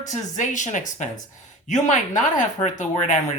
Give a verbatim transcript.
amortization expense. You might not have heard the word amortization